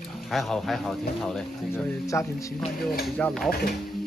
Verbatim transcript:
还好还好，挺好的。这个、所以家庭情况就比较恼火。